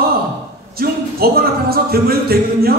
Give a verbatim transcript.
지금 법원 앞에 가서 데모해도 되거든요.